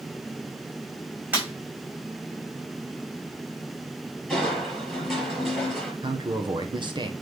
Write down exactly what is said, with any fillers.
How to avoid mistake.